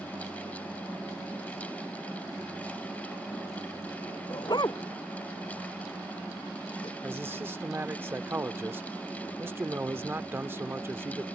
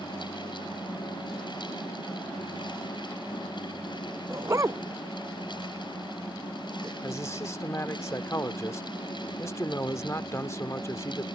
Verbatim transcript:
As a systematic psychologist, Mister Mill has not done so much as he